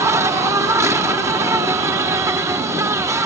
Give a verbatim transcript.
(no speech)